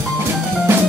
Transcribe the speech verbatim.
(no speech)